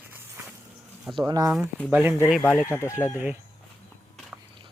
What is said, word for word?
ato nang ibalhin diri, balik na to sila diri.